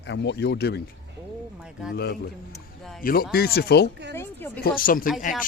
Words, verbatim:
and what you're doing. Oh my God, lovely. Thank you, guys. You look beautiful. Thank you. Put something extra.